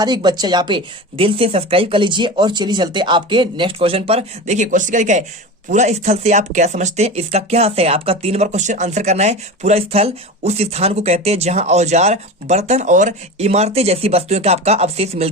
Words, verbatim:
हर एक बच्चा यहाँ पे दिल से सब्सक्राइब कर लीजिए और चलिए चलते आपके नेक्स्ट क्वेश्चन पर। देखिए क्वेश्चन क्या लिखा है, पूरा स्थल से आप क्या समझते हैं, इसका क्या अर्थ है। आपका तीन नंबर क्वेश्चन आंसर करना है। पूरा स्थल उस स्थान को कहते हैं जहां औजार, बर्तन और इमारतें जैसी वस्तुओं का आपका अवशेष मिलता है।